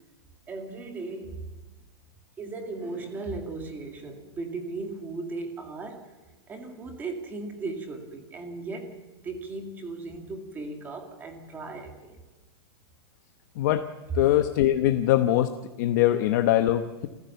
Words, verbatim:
Every day is an emotional negotiation between who they are and who they think they should be, and yet they keep choosing to wake up and try again. What uh, stays with the most in their inner dialogue?